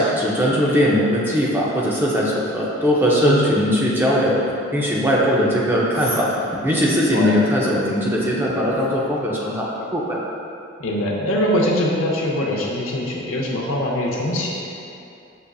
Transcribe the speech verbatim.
只专注练某个技法或者色彩组合，多和社群去交流，听取外部的这个看法，允许自己能探索停滞的阶段，把它当做风格成长的一部分。明白。那如果坚持不下去，或者是没兴趣，有什么方法可以重启？